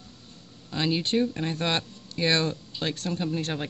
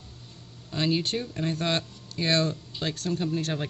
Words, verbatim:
on YouTube, and I thought, you know, like some companies have like